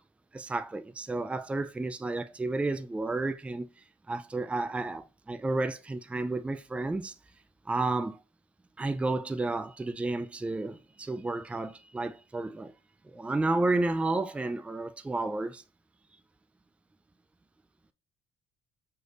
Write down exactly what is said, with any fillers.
Exactly. So after finish my activities, work, and after I, I, I already spend time with my friends, um, I go to the to the gym to to work out like for like one hour and a half and or two hours.